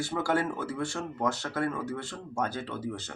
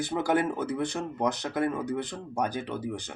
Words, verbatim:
গ্রীষ্মকালীন অধিবেশন, বর্ষাকালীন অধিবেশন, বাজেট অধিবেশন।